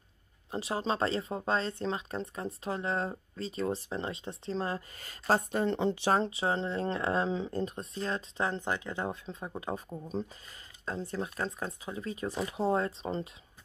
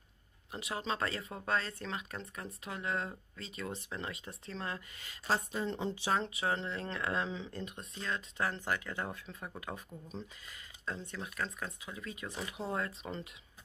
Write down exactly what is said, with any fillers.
Dann schaut mal bei ihr vorbei. Sie macht ganz, ganz tolle Videos. Wenn euch das Thema Basteln und Junk Journaling ähm, interessiert, dann seid ihr da auf jeden Fall gut aufgehoben. Ähm, sie macht ganz, ganz tolle Videos und Hauls und